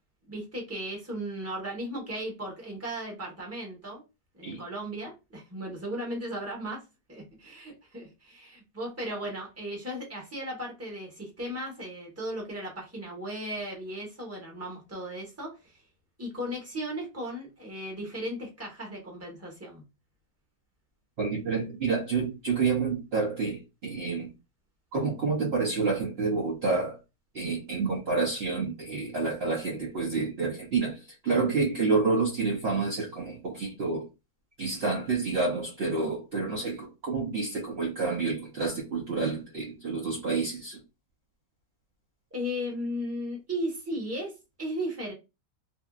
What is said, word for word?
Viste que es un organismo que hay por, en cada departamento en Sí. Colombia. Bueno, seguramente sabrás más. Vos, pero bueno, eh, yo hacía la parte de sistemas, eh, todo lo que era la página web y eso, bueno, armamos todo eso, y conexiones con eh, diferentes cajas de compensación. Con diferente- Mira, yo, yo quería preguntarte, eh, ¿cómo, cómo te pareció la gente de Bogotá eh, en comparación eh, a la, a la gente pues, de, de Argentina? Claro que, que los rolos tienen fama de ser como un poquito distantes, digamos, pero, pero no sé, ¿cómo, cómo viste como el cambio, el contraste cultural entre, entre los dos países? Em, y sí, es, es diferente.